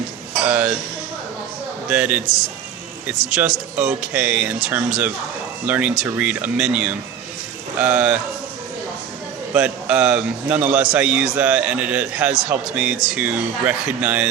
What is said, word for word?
uh, that it's it's just okay in terms of learning to read a menu. Uh, but um, nonetheless, I use that, and it, it has helped me to recognize